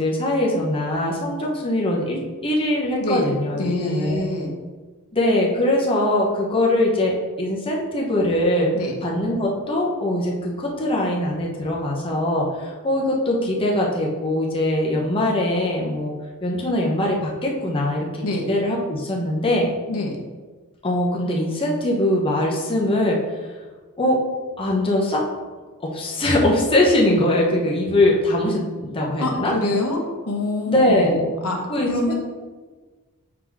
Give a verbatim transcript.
들 사이에서나 성적 순위로는 일 일 위를 네. 했거든요 미국은. 네. 네. 그래서 그거를 이제 인센티브를 네. 받는 것도 어 이제 그 커트라인 안에 들어가서 어 이것도 기대가 되고 이제 연말에 뭐 '연초나 연말에 받겠구나.' 이렇게 네. 기대를 하고 있었는데 네. 어 근데 인센티브 말씀을 어 완전 싹 없애 없애시는 거예요. 그 그 입을 다무신다고 해야 아 되나? 그래요? 네. 어. 아 그 있으면 그러면